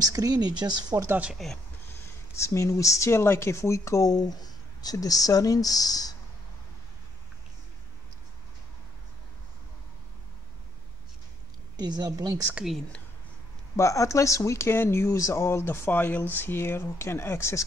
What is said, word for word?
screen is just for that app. It means we still, like if we go to the settings, is a blank screen, but at least we can use all the files here. We can access